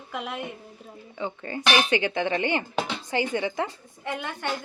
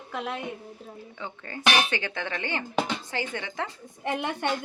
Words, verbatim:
ಕಲಾಯಿ ಇದೆ ಇದರಲ್ಲಿ. Okay, size ಸಿಗುತ್ತೆ ಅದರಲ್ಲಿ? ಸೈಜ್ ಇರುತ್ತಾ? ಎಲ್ಲ ಸೈಜ್